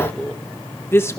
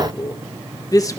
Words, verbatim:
This